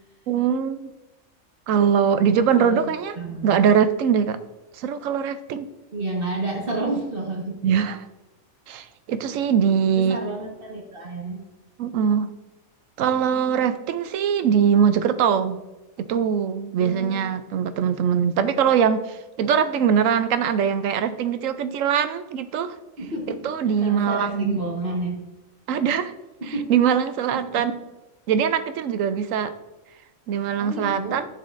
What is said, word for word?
Hmm, kalau di Jeban Rodo kayaknya nggak ada rafting deh Kak. Seru kalau rafting. Ya. Itu sih di Mm-mm. Kalau rafting sih di Mojokerto. Itu biasanya tempat teman-teman. Tapi kalau yang itu rafting beneran kan ada yang kayak rafting kecil-kecilan gitu. Itu di Malang. Ada di Malang Selatan. Jadi anak kecil juga bisa di Malang Selatan.